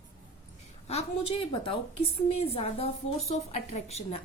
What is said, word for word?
आप मुझे बताओ किस में ज्यादा फोर्स ऑफ अट्रैक्शन है।